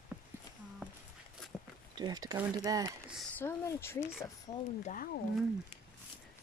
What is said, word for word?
Oh. Do we have to go under there? So many trees that have fallen down. Mm.